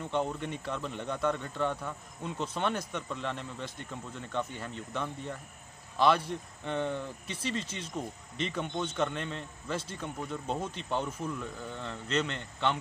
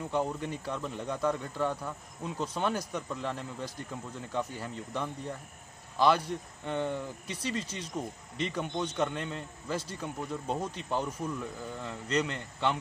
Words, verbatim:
का organic carbon लगातार घट रहा था, उनको सामान्य स्तर पर लाने में वेस्ट डिकम्पोजर ने काफ़ी अहम योगदान दिया है। आज आ, किसी भी चीज़ को डिकम्पोज करने में वेस्ट डिकम्पोजर बहुत ही पावरफुल वे में काम